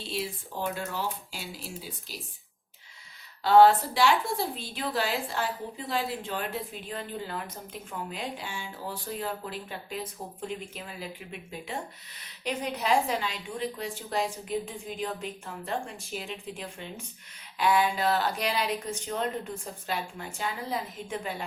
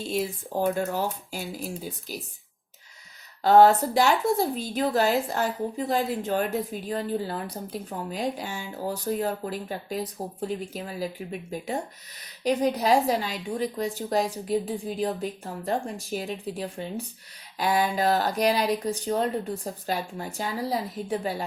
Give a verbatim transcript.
is order of n in this case. Uh, so that was a video, guys. I hope you guys enjoyed this video and you learned something from it, and also your coding practice hopefully became a little bit better. If it has, then I do request you guys to give this video a big thumbs up and share it with your friends. And uh, again, I request you all to do subscribe to my channel and hit the bell icon.